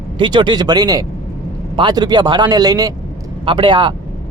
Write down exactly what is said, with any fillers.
ઠીચોઠીચ ભરીને પાંચ રૂપિયા ભાડાને લઈને આપણે આ